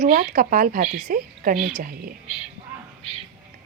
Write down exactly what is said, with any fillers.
शुरुआत कपालभाति से करनी चाहिए।